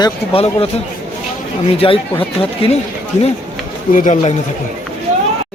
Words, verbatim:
খুব ভালো করেছে। আমি যাই প্রসাদ প্রসাদ কিনি কিনে পুরো দেওয়ার লাইনে থাকি।